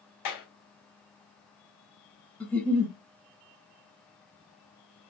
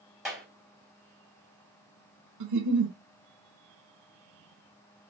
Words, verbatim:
(no speech)